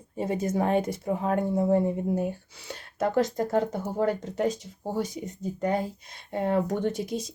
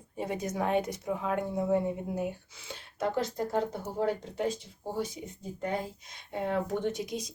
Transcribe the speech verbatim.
і ви дізнаєтесь про гарні новини від них. Також ця карта говорить про те, що в когось із дітей будуть якісь